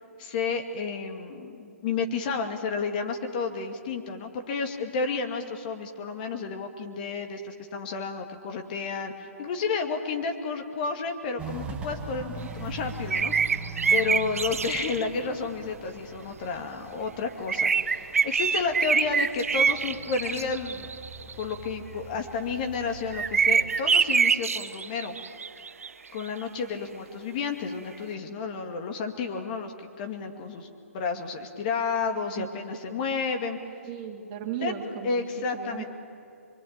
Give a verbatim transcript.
se eh, mimetizaban, esa era la idea, más que todo de instinto, ¿no? Porque ellos, en teoría, ¿no? Estos zombies, por lo menos de The Walking Dead, de estas que estamos hablando, que corretean, inclusive The Walking Dead cor corren, pero como que puedes correr un poquito más rápido, ¿no? Pero los de la guerra zombies estas sí son otra, otra cosa. Existe la teoría de que todos sus, bueno, en realidad, por lo que hasta mi generación, lo que sé, todo se inició con Romero, con la noche de los muertos vivientes, donde tú dices, ¿no? Los, los, los antiguos, ¿no? Los que caminan con sus brazos estirados y apenas se mueven. Sí, dormidos. Exactamente.